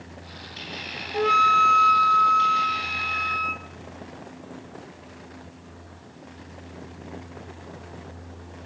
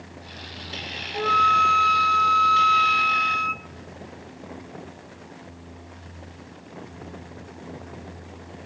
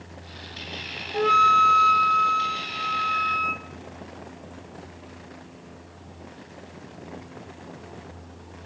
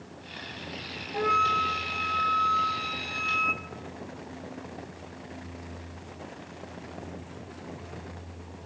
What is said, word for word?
(no speech)